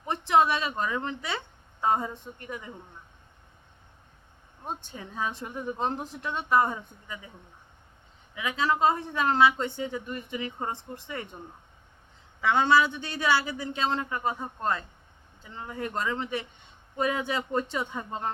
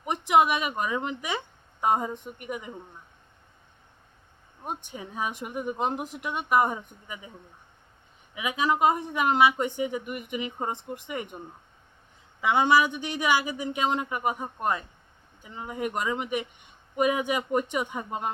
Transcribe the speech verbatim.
পচ্চা জায়গা ঘরের মধ্যে, তাও হেরা চুকিটা দেখুন না, বুঝছেন? হ্যাঁ শুনতে যে গন্ধ ছিটা যায়, তাও হেরা চুকিটা দেখুন না। এটা কেন কওয়া হয়েছে? যে আমার মা কইছে যে দুইজনই খরচ করছে এই জন্য। তা আমার মারা যদি ঈদের আগের দিন কেমন একটা কথা কয়, যেন সেই ঘরের মধ্যে পড়ে যায় পচ্চাও থাকবো, আমার